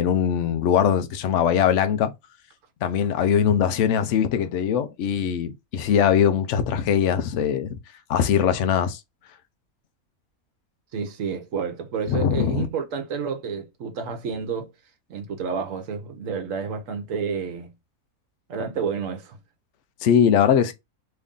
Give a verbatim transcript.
en un lugar donde se llama Bahía Blanca. También ha habido inundaciones así, viste que te digo, y, y sí ha habido muchas tragedias eh, así relacionadas. Sí, sí, es fuerte. Por eso es, es importante lo que tú estás haciendo en tu trabajo. Eso es- de verdad es bastante, bastante bueno eso. Sí, la verdad que sí.